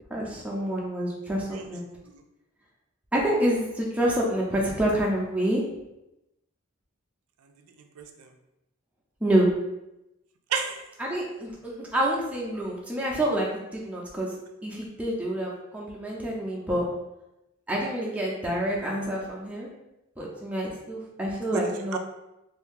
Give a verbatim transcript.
Impress someone was dress up in a I think it's to dress up in a particular kind of way. And did it impress them? No. I think I won't say no. To me, I felt like it did not because if he did, it would have complimented me. But I didn't really get a direct answer from him. But to me, I still I feel Wait, did like you no.